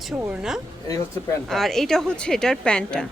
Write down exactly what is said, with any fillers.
ওড়না, এই হচ্ছে প্যান্ট, আর এটা হচ্ছে এটার প্যান্টটা।